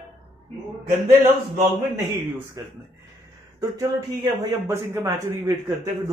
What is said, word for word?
गंदे लफ्ज ब्लॉग में नहीं यूज करने। तो चलो ठीक है भाई, अब बस इनका मैच्योरिटी वेट करते हैं।